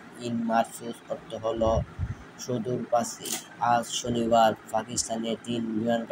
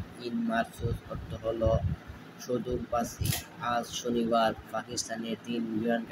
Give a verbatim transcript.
ইনমারসুস অর্থ হলো সুদূর প্রাচীর। আজ শনিবার পাকিস্তানের তিন বিমানঘাঁটি